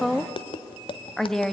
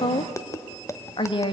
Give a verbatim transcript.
Are there